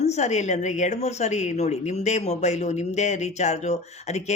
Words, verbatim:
ಒಂದು ಸಾರಿ ಅಲ್ಲಿ ಅಂದರೆ ಎರಡು ಮೂರು ಸಾರಿ ನೋಡಿ, ನಿಮ್ಮದೇ ಮೊಬೈಲು, ನಿಮ್ಮದೇ ರೀಚಾರ್ಜು, ಅದಕ್ಕೆ